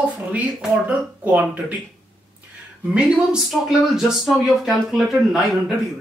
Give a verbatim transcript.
of reorder quantity. Minimum stock level just now you have calculated nine hundred units.